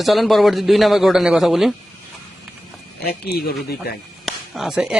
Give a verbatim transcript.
চলেন পরবর্তী দুই নাম্বার গরুটা নিয়ে কথা বলি। একই গরু দুইটাই আছে।